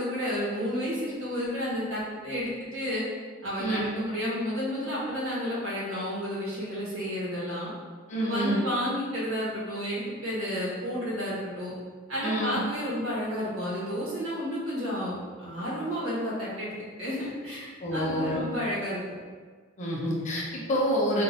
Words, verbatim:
கூட ஒரு மூணு வயசு இருக்கும்போது கூட அந்த தட்ட எடுத்துட்டு அவ ம். நடக்க முடியாம முதல் முதல்ல அப்பதான் நாங்கலாம் பழகுனோம். அவங்க விஷயங்கள செய்யறதெல்லாம். வந்து ம்ஹ்ம். வாங்கிக்கிறதா இருக்கட்டும், எடுத்துட்டு போய் அத போடுறதா இருக்கட்டும், அதெல்லாம் ம். பார்க்கவே ரொம்ப அழகா இருக்கும். அது தோசைன்னா இன்னும் கொஞ்சம் ஆர்வமா வருவா தட்ட எடுத்துக்கிட்டு. ஓ! அது ரொம்ப அழகா இருக்கும். ம்ஹ்ம். இப்போ ஒரு